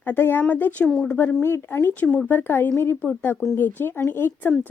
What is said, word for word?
आता यामध्ये चिमूटभर मीठ आणि चिमूटभर काळी मिरी पूड टाकून घ्यायची आणि एक चमचा